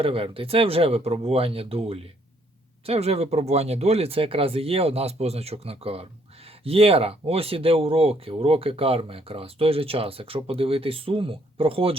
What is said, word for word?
перевернутий. Це вже випробування долі. Це вже випробування долі, це якраз і є одна з позначок на карму. Єра, ось іде уроки, уроки карми якраз. В той же час, якщо подивитись суму, проходження